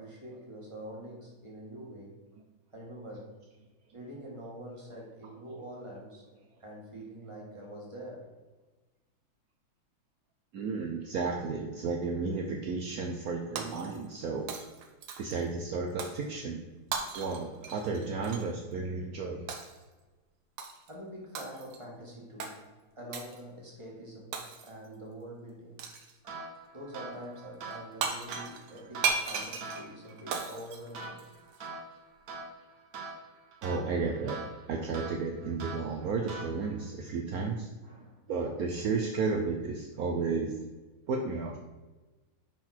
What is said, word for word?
appreciate your surroundings in a new way. I remember reading a novel set in New Orleans and feeling like I was there. Mm, exactly. It's like a mini vacation for your mind. So, besides historical fiction, what other genres do you enjoy? I'm a big fan of fantasy too. I love the escapism and the world building. Though sometimes I find the really epic fantasy is a bit overwhelming. Oh, I get that. I tried to get into the Lord of the Rings a few times, but the sheer scale of it is always put me off.